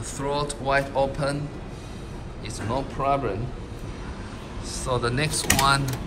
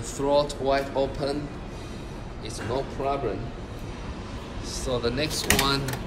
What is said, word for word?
Throat wide open is no problem. So the next one